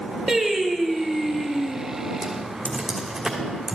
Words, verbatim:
(no speech)